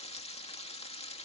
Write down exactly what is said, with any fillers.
(no speech)